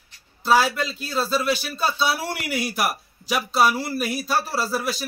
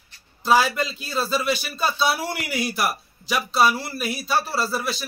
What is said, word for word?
Tribal की reservation का कानून ही नहीं था। जब कानून नहीं था तो रिजर्वेशन